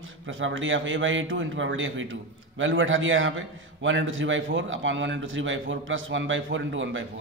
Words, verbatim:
Plus property of A by A two into property of A to. Value बैठा दिया यहाँ पे one into three by four upon one into three by four plus one by four into one by four